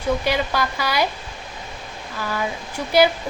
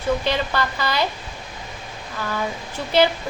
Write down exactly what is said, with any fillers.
চোখের পাতায় আর চোখের